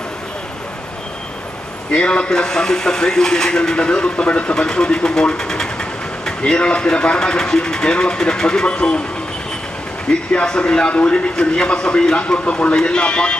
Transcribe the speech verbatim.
കേരളത്തിലെ സംയുക്ത ട്രേഡ് യൂണിയനുകളുടെ നേതൃത്വമെടുത്ത് പരിശോധിക്കുമ്പോൾ കേരളത്തിലെ ഭരണകക്ഷിയും കേരളത്തിലെ പ്രതിപക്ഷവും വ്യത്യാസമില്ലാതെ ഒരുമിച്ച് നിയമസഭയിൽ അംഗത്വമുള്ള എല്ലാ പാർട്ടി